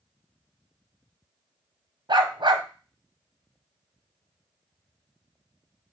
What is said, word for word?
(no speech)